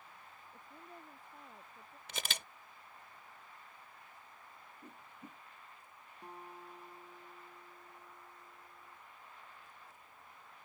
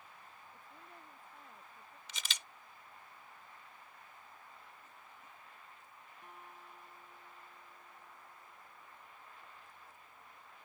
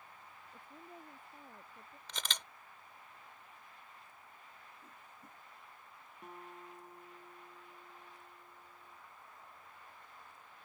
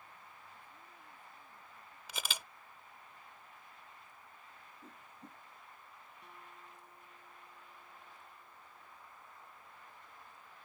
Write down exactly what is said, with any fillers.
This one doesn't stop.